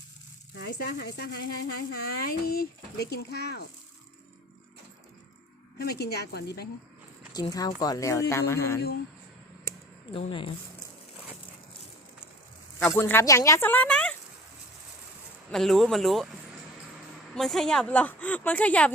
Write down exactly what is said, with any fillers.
หายซะหายซะหายหายหายหายเดี๋ยวกินข้าวให้มากินยาก่อนดีไหมกินข้าวก่อนแล้วตามอาหารตรงไหนอ่ะขอบคุณครับอย่างยาสลานะมันรู้มันรู้มันขยับเหรอมันขยับ